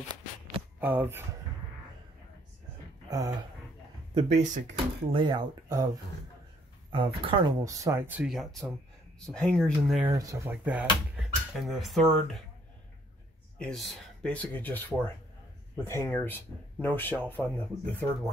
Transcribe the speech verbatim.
of uh, the basic layout of of Carnival's site. So you got some some hangers in there, stuff like that, and the third is basically just for with hangers, no shelf on the, the third one.